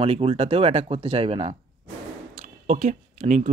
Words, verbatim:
মলিকুলটাতেও attack করতে চাইবে না। ওকে, লিঙ্ক